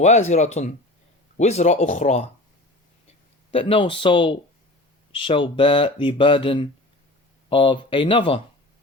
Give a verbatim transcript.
وازرة وزر أخرى, that no soul shall bear the burden of another.